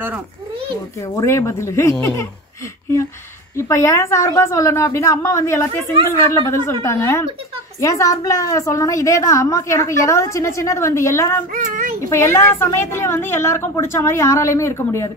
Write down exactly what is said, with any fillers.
Okay ஒரே பதில். இப்ப ஏன் சார்பா சொல்லணும் அப்படின்னா அம்மா வந்து எல்லாத்தையும் சிங்கிள் வேர்ட்ல பதில் சொல்லிட்டாங்க. ஏன் சார்பில் சொல்லணும்னா இதேதான். அம்மாக்கு எனக்கு ஏதாவது சின்ன சின்னது வந்து எல்லாரும் இப்ப எல்லா சமயத்திலயும் வந்து எல்லாருக்கும் பிடிச்ச மாதிரி யாராலையுமே இருக்க முடியாது.